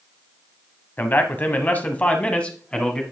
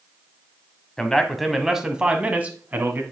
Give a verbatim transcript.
Come back with them in less than five minutes and we'll get